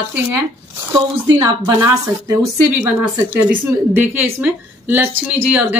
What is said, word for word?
आते हैं तो उस दिन आप बना सकते हैं, उससे भी बना सकते हैं। इसमें देखिए, इसमें लक्ष्मी जी और